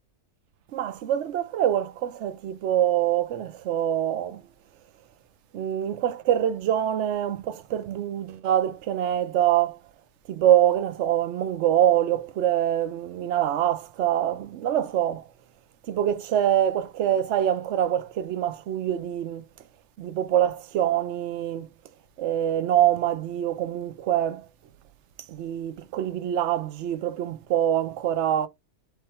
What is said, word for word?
Ma si potrebbe fare qualcosa tipo, che ne so, mm, in qualche regione un po' sperduta del pianeta, tipo, che ne so, in Mongolia oppure mm, in Alaska, non lo so, tipo che c'è qualche, sai, ancora qualche rimasuglio di, di popolazioni eh, nomadi o comunque di piccoli villaggi proprio un po' ancora